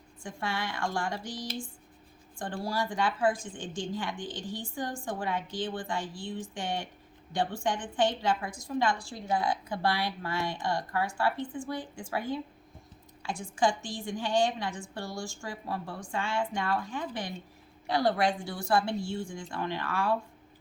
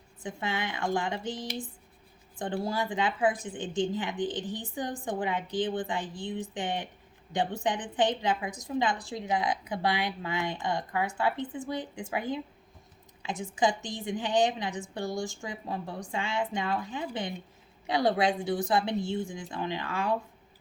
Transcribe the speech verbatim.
to find a lot of these. So the ones that I purchased, it didn't have the adhesive. So what I did was I used that double-sided tape that I purchased from Dollar Tree that I combined my uh, cardstock pieces with. This right here. I just cut these in half and I just put a little strip on both sides. Now I have been got a little residue, so I've been using this on and off.